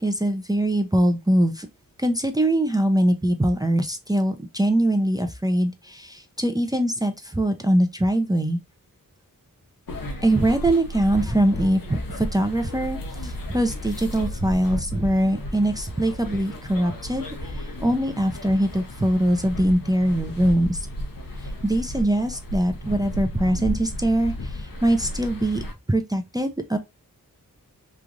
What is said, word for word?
is a very bold move, considering how many people are still genuinely afraid to even set foot on the driveway. I read an account from a p- photographer whose digital files were inexplicably corrupted only after he took photos of the interior rooms. They suggest that whatever present is there might still be protective, uh,